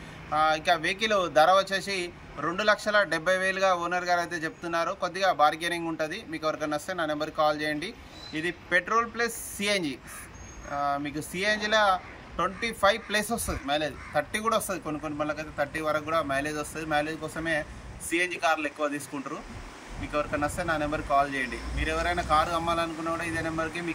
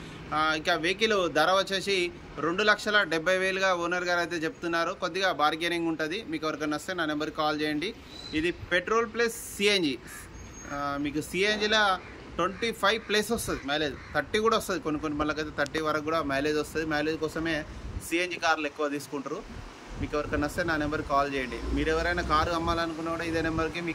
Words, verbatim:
ఇంకా వెహికల్ ధర వచ్చేసి రెండు లక్షల డెబ్బై వేలుగా ఓనర్ గారు అయితే చెప్తున్నారు. కొద్దిగా బార్గెనింగ్ ఉంటుంది. మీకు ఎవరికైనా వస్తే నా నెంబర్కి కాల్ చేయండి. ఇది పెట్రోల్ ప్లస్ సిఎన్జి. మీకు సిఎన్జిలో ట్వంటీ ఫైవ్ ప్లస్ వస్తుంది మైలేజ్, థర్టీ కూడా వస్తుంది. కొన్ని కొన్ని మళ్ళకైతే థర్టీ వరకు కూడా మైలేజ్ వస్తుంది. మైలేజ్ కోసమే సిఎన్జి కార్లు ఎక్కువ తీసుకుంటారు. మీకు ఎవరికైనా వస్తే నా నెంబర్కి కాల్ చేయండి. మీరు ఎవరైనా కారు అమ్మాలనుకున్నా కూడా ఇదే నెంబర్కి